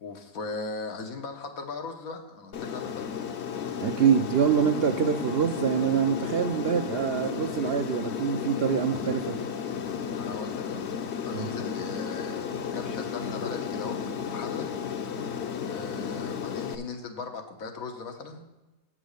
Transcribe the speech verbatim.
وفي عايزين بقى نحضر بقى رز بقى، انا قلت لك هنحضر. اكيد، يلا نبدأ كده في الرز. يعني انا متخيل ان ده يبقى الرز العادي، ولا في في طريقة مختلفة؟ انا قلت لك هننزل آه، كبشه سمنه بلدي كده اهو في حله. آه، بعدين ايه ننزل باربع كوبايات رز مثلا.